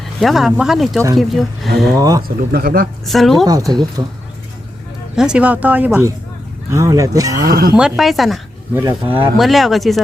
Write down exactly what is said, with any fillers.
เดี๋ยวค่ะบ่ทันได้จบคลิปอยู่อ๋อสรุปนะครับนะสรุปสรุปเออสิเว้าต่ออยู่บ่อ้าวแล้วจ้ะหมดไปซะน่ะหมดแล้วครับหมดแล้วก็สิ